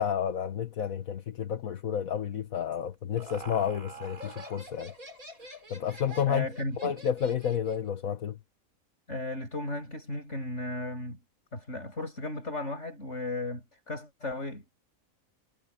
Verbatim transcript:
آه، على النت يعني كان في كليبات مشهورة قوي ليه، فكنت نفسي اسمعه قوي بس ما جاتليش الفرصة يعني. طب افلام توم آه، هانكس، كان توم هانكس ليه افلام ايه تانية طيب لو سمعت له؟ آه، لتوم هانكس ممكن آم، أفلام فورست جامب طبعا واحد، وكاستاوي.